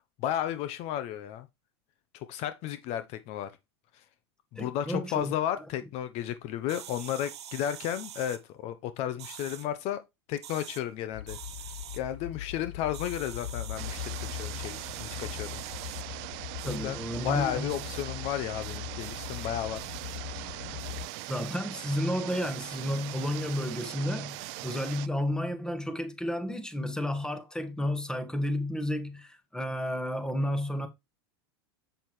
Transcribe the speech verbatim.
Bayağı bir başım ağrıyor ya. Çok sert müzikler, teknolar. Burada Tekno çok fazla çok var tekno gece kulübü. Onlara giderken evet, o, o tarz müşterilerim varsa tekno açıyorum genelde. Genelde müşterinin tarzına göre zaten ben müşteri kaçıyorum, şey, müzik açıyorum. O tabii yüzden bayağı bir öyle. opsiyonum var ya, benim playlistim bayağı var. Zaten sizin orada, yani sizin o Polonya bölgesinde özellikle Almanya'dan çok etkilendiği için mesela hard techno, psychedelic müzik, eee, ondan sonra